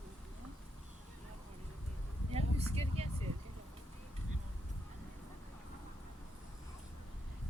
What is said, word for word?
Jag huskar ganska.